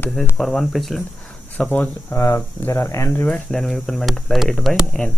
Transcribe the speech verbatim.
this is for one pitch length. Suppose uh, there are n rivets, then we can multiply it by n.